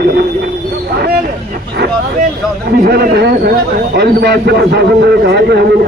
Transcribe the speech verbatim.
और इस बात से प्रशासन ने कहा कि हम